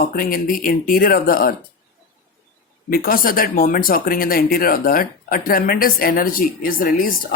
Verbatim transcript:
occurring in the interior of the earth. Because of that moments occurring in the interior of the earth, a tremendous energy is released